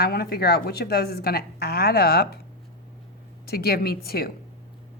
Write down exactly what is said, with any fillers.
I want to figure out which of those is going to add up to give me two.